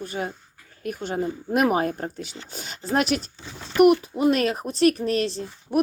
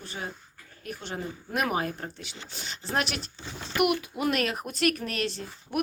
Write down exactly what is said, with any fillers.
вже, їх вже немає практично. Значить, тут у них, у цій книзі,